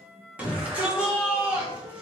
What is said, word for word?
(no speech)